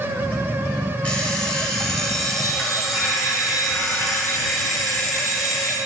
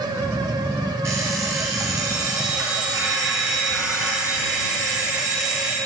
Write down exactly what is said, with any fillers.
(no speech)